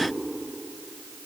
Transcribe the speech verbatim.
(no speech)